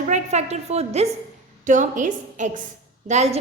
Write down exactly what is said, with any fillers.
algebraic factor for this term is x. The algebraic